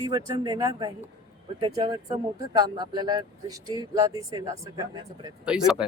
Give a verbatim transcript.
वचन देणार नाही, पण त्याच्यावरचं मोठं काम आपल्याला दृष्टीला दिसेल असं करण्याचा प्रयत्न.